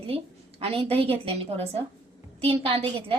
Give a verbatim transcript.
आणि दही घेतले मी थोडंसं, तीन कांदे घेतले